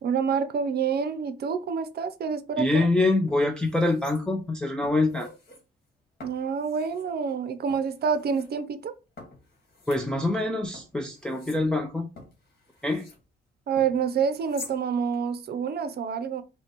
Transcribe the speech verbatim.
Hola Marco, bien. ¿Y tú cómo estás? ¿Qué haces por acá? Bien, bien, voy aquí para el banco a hacer una vuelta. Ah, bueno. ¿Y cómo has estado? ¿Tienes tiempito? Pues más o menos, pues tengo que ir al banco. ¿Eh? A ver, no sé si nos tomamos unas o algo.